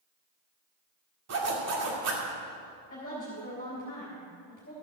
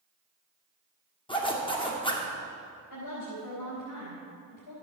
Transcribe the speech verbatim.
I've loved you for a long time. I told